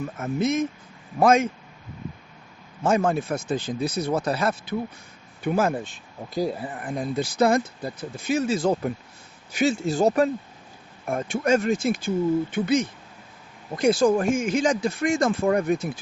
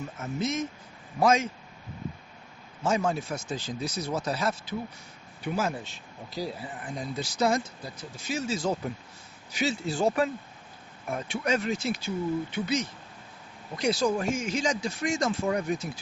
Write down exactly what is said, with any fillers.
And me, my my manifestation, this is what I have to to manage, okay? And understand that the field is open. Field is open uh, to everything to to be, okay? So he he let the freedom for everything to